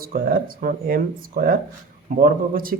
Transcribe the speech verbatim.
square সমান M square বর্গ করছি